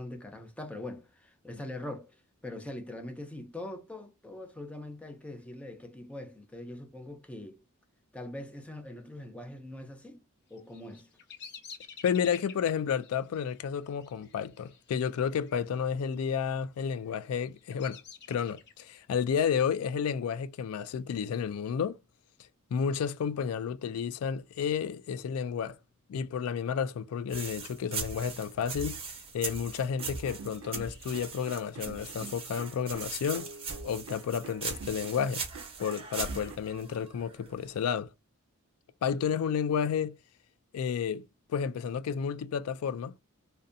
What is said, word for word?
dónde carajo está, pero bueno, ese es el error. Pero o sea, literalmente sí, todo, todo, todo absolutamente hay que decirle de qué tipo es. Entonces yo supongo que tal vez eso en, en otros lenguajes no es así, o cómo es. Pues mira que, por ejemplo, ahorita voy a poner el caso como con Python, que yo creo que Python no es el día, el lenguaje, eh, bueno, creo no. Al día de hoy es el lenguaje que más se utiliza en el mundo. Muchas compañías lo utilizan, eh, es el lenguaje, y por la misma razón, por el hecho que es un lenguaje tan fácil, eh, mucha gente que de pronto no estudia programación, no está enfocada en programación, opta por aprender este lenguaje, por, para poder también entrar como que por ese lado. Python es un lenguaje, eh, pues empezando que es multiplataforma,